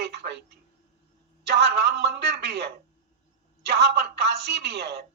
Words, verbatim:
देख रही थी, जहां राम मंदिर भी है, जहां पर काशी भी है,